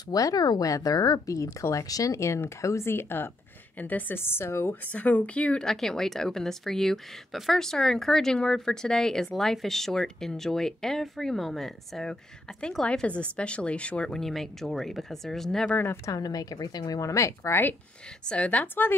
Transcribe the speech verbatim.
sweater weather bead collection in Cozy Up. And this is so, so cute. I can't wait to open this for you. But first, our encouraging word for today is life is short. Enjoy every moment. So I think life is especially short when you make jewelry because there's never enough time to make everything we want to make, right? So that's why these